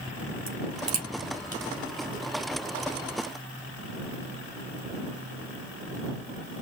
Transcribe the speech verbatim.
(no speech)